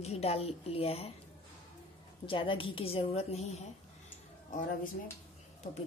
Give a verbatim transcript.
घी डाल लिया है, ज़्यादा घी की ज़रूरत नहीं है। और अब इसमें पपीता